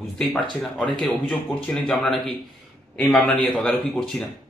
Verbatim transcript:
বুঝতেই পারছে না। অনেকে অভিযোগ করছিলেন যে আমরা নাকি এই মামলা নিয়ে তদারকি করছি না।